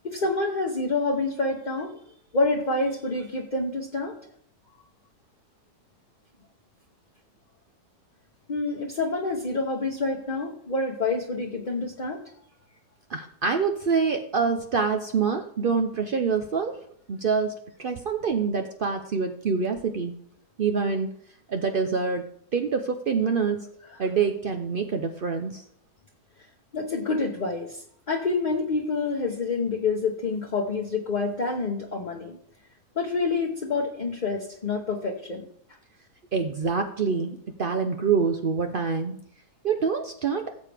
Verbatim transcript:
If someone has zero hobbies right now, what advice would you give them to start? Hmm, if someone has zero hobbies right now, what advice would you give them to start? I would say uh, start small, don't pressure yourself, just try something that sparks your curiosity. Even if that is a ten to fifteen minutes a day can make a difference. That's a good advice. I feel many people hesitate because they think hobbies require talent or money. But really, it's about interest, not perfection. Exactly, talent grows over time. You don't start